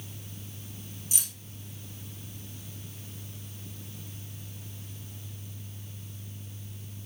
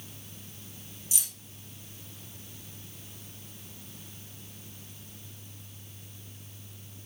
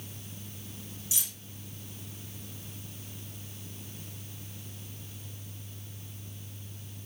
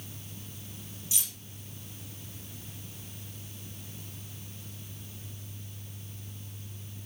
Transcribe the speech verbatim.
(no speech)